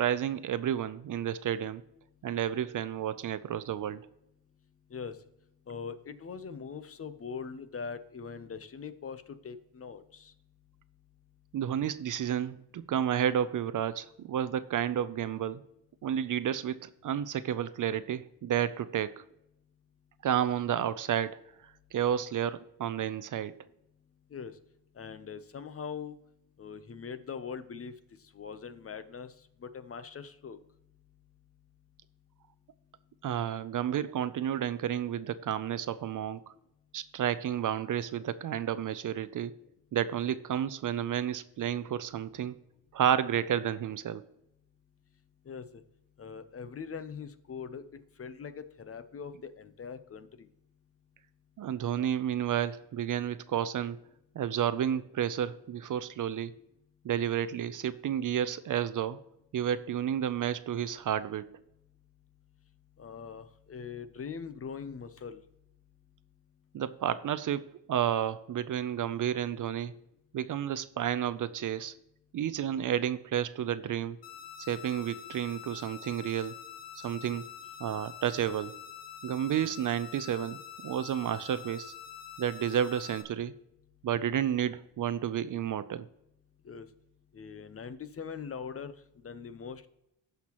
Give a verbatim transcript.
surprising everyone in the stadium and every fan watching across the world. Yes, uh, it was a move so bold that even Destiny paused to take notes. Dhoni's decision to come ahead of Yuvraj was the kind of gamble only leaders with unshakable clarity dare to take. Calm on the outside, chaos layer on the inside. Yes, and uh, somehow uh, he made the world believe this wasn't madness but a masterstroke. Uh, Gambhir continued anchoring with the calmness of a monk, striking boundaries with the kind of maturity that only comes when a man is playing for something far greater than himself. Yes, uh, every run he scored, it felt like a therapy of the entire country. And Dhoni, meanwhile, began with caution, absorbing pressure before slowly, deliberately shifting gears as though he were tuning the match to his heartbeat. Uh, a dream growing muscle. The partnership uh, between Gambhir and Dhoni became the spine of the chase, each run adding flesh to the dream, shaping victory into something real, something uh, touchable. Gambhir's ninety-seven was a masterpiece that deserved a century but didn't need one to be immortal. Yes, a ninety-seven louder than the most